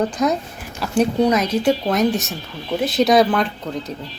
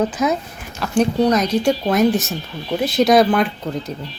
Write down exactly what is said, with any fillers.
কোথায় আপনি কোন আইডিতে কয়েন দিয়েছেন ভুল করে সেটা মার্ক করে দেবেন।